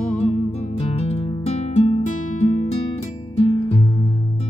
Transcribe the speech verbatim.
(no speech)